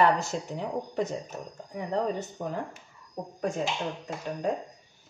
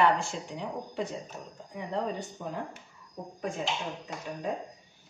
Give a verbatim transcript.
ആവശ്യത്തിന് ഉപ്പ് ചേർത്ത് കൊടുക്കുക. ഞാൻ ഒരു സ്പൂണ് ഉപ്പ് ചേർത്ത് കൊടുത്തിട്ടുണ്ട്.